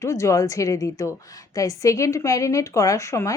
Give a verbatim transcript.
একটু জল ছেড়ে দিত। তাই সেকেন্ড ম্যারিনেট করার সময়